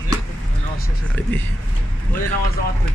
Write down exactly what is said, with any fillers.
Haydi.